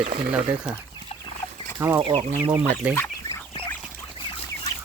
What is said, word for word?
เกิดขึ้นแล้วเด้อค่ะเขาเอาออกยังบ่หมดเลย